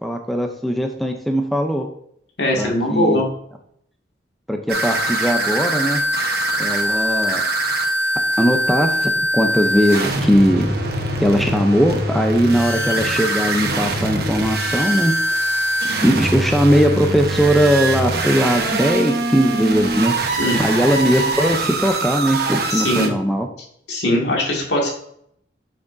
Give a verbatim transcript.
falar com ela as sugestões que você me falou. É, essa é uma boa. Para que a partir de agora, né, ela anotasse quantas vezes que ela chamou, aí na hora que ela chegar e me passar a informação, né, eu chamei a professora lá, sei lá, dez, quinze vezes, né, aí ela mesma pode se tocar, né, porque não foi normal. Sim, acho que isso pode ser